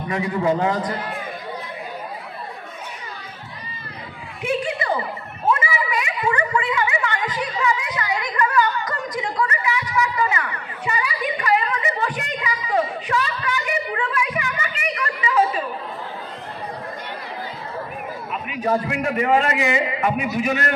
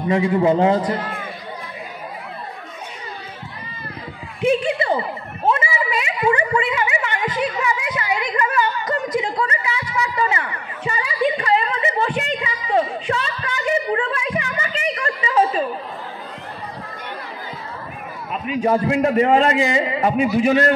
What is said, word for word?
আপনাকে কি বলা আছে? ঠিকই তো, ওনার মেয়ে পুরোপুরি ভাবে মানসিক ভাবে শারীরিক ভাবে অক্ষম ছিল, কোনো কাজ পারতো না, সারাদিন ঘরের মধ্যে বসেই থাকতো, সব কাজে বুড়ো বয়সে আমাকেই করতে হতো। আপনি জাজমেন্টটা দেওয়ার আগে আপনি দুজনের